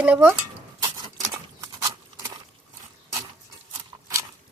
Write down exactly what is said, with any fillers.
নেব।